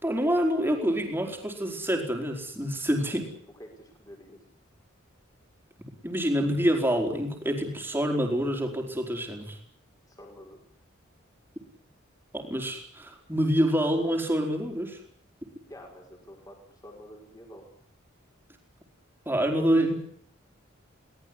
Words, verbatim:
Pá, não há, não, é o que eu digo, não há resposta certa nesse, nesse sentido. O que é que tu escolherias? Imagina, medieval, é tipo só armaduras ou pode ser outras cenas? Só armaduras. Oh, mas medieval não é só armaduras? Já, mas eu estou a falar de só armadura medieval. Pá, armadura...